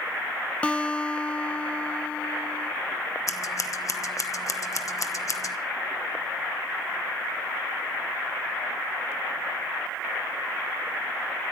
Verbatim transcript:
(no speech)